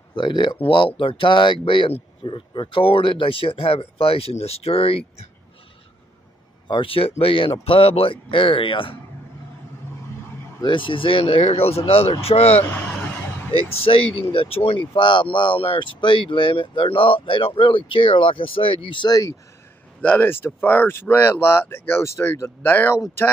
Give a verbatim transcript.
They didn't want their tag being recorded. They shouldn't have it facing the street, or shouldn't be in a public area. This is in there. Here goes another truck exceeding the twenty-five mile an hour speed limit. They're not, they don't really care. Like I said, you see, that is the first red light that goes through the downtown.